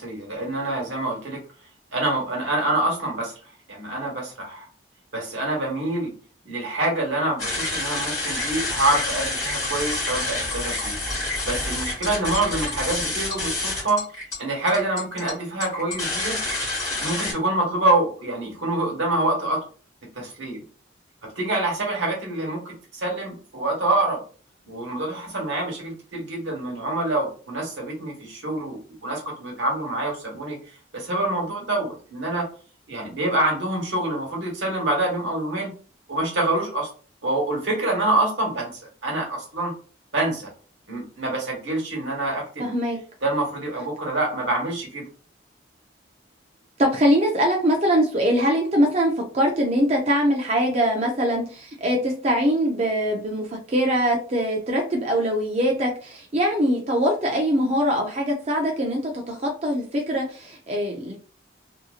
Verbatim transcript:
سيء، لإن أنا زي ما قُلت لِك أنا م أنا أنا أنا أصلًا باسرح، يعني أنا باسرح، بس أنا باميل للحاجة اللي أنا باشوف إن أنا ممكن دي هاعرف أأدي فيها كويس لو أنت أديتها كويس، بس المشكلة إن معظم الحاجات بتيجي بالصدفة إن الحاجة اللي أنا ممكن أأدي فيها كويس ديّة ممكن تكون مطلوبة و يعني يكون قدامها وقت أطول في التسليم، فبتيجي على حساب الحاجات اللي ممكن تتسلم في وقت أقرب، والموضوع ده حصل معايا مشاكل كتير جدًا من عُملا وناس سابتني في الشغل، وناس كانوا بيتعاملوا معايا وسابوني بسبب الموضوع دوّة، إن أنا يعني بيبقى عندهم شغل المفروض يتسلم بعدها بيوم أو يومين وما اشتغلوش أصلًا، و والفكرة إن أنا أصلًا بانسى، أنا أصلًا بانسى، م ما باسجّلش إن أنا أكتب فاهماك. ده المفروض يبقى بُكرة، لأ ما باعملش كده. طب خلّيني أسألك مثلًا سؤال، هل أنت مثلًا فكّرت إن أنت تعمل حاجة مثلًا آآ تستعين ب بمفكِّرة ت ترتّب أولوياتك، يعني طوّرت أي مهارة أو حاجة تساعدك إن أنت تتخطى الفكرة آآ